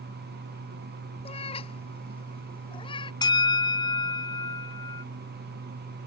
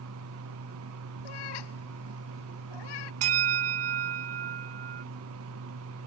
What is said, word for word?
(no speech)